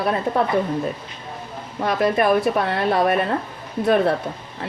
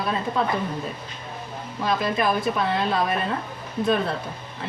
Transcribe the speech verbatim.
बघा नाही तर पातळ होऊन जाईल. मग आपल्याला त्या आवळीच्या पानाला लावायला ना जड जातं.